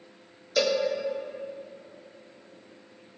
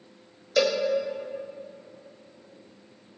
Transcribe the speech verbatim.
(no speech)